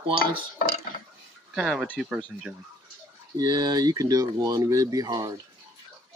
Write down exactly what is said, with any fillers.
Wise. Kind of a two-person job. Yeah, you can do it with one, but it'd be hard.